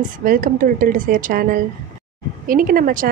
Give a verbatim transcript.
Welcome to Little Desire channel. இன்னைக்கு நம்ம